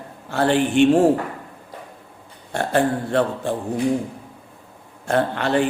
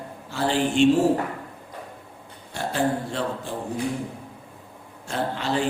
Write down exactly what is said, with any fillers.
alaihimu a anzartahumu alaihi